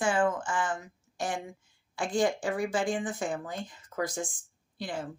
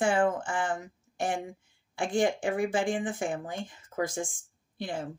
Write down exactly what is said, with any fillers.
So, um, and I get everybody in the family. Of course, this, you know,